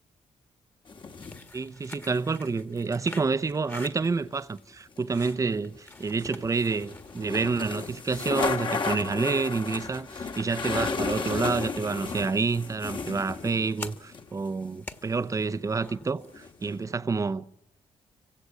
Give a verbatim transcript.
Sí, sí, sí, tal cual, porque eh, así como decís vos, a mí también me pasa justamente el hecho por ahí de, de ver una notificación, ya te pones a leer, ingresas y ya te vas para otro lado, ya te vas, no sé, a Instagram, te vas a Facebook, o peor todavía si te vas a TikTok y empezás como